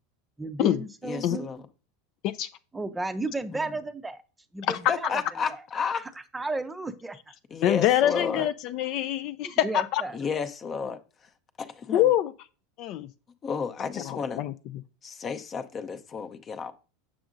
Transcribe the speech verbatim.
You've been so yes, good. Lord. Yes. Oh God, you've been better than that. You've been better than that. Hallelujah. Yes, been better Lord. than good to me. Yes, sir. Yes, Lord. Mm. Oh, I just want to say something before we get off.